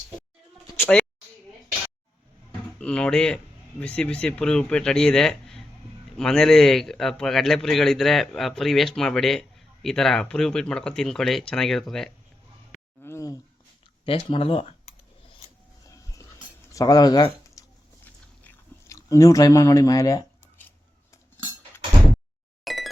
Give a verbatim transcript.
ನೋಡಿ ಬಿಸಿ ಬಿಸಿ ಪುರಿ ಉಪ್ಪಿಟ್ಟು ರೆಡಿ ಇದೆ. ಮನೇಲಿ ಕಡಲೆ ಪುರಿಗಳಿದ್ರೆ ಪುರಿ ವೇಸ್ಟ್ ಮಾಡಬೇಡಿ, ಈ ಥರ ಪುರಿ ಉಪ್ಪಿಟ್ಟು ಮಾಡ್ಕೊಂಡು ತಿನ್ಕೊಳ್ಳಿ, ಚೆನ್ನಾಗಿರ್ತದೆ. ಟೇಸ್ಟ್ ಮಾಡಲು ಸಕಲಾಗಿದೆ, ನೀವು ಟ್ರೈ ಮಾಡಿ ನೋಡಿ ಮನೇಲಿ.